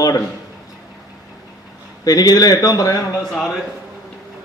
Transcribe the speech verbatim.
Model. എനിക്ക് ഇതിൽ ഏറ്റവും പറയാനുള്ളത് സാറ്